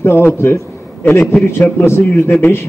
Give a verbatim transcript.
altı, elektrik çarpması yüzde beş,